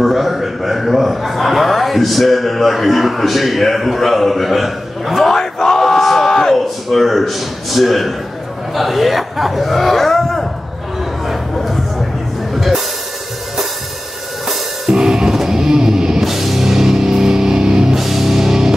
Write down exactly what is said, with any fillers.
Right, man, come on. Right. He's standing there like a human machine, yeah? Move around a little bit, man. Boy, boy! It's called Submerge, Sin. Yeah! Yeah! Okay.